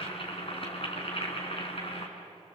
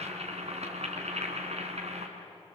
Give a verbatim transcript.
(no speech)